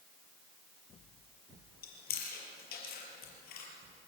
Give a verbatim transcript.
(no speech)